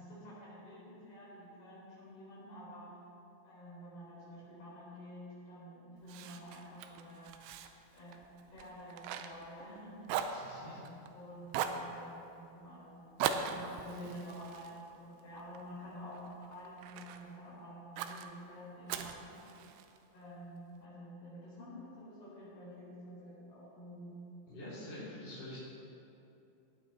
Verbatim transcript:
super keine wilden Pferde, die können schon jemanden, aber, ähm, wenn man da zum Beispiel wandern geht, dann will man da einfach seine, äh, Pferde weiden. Und, ähm, man kann sich dann auch einfach so Pferde, man kann da auch noch reiten, man kann auch noch ähm, also wenn du das machen willst, dann bist du auf jeden Fall hier. Das ist tatsächlich auch 'ne Übung. Ja, safe, das werde ich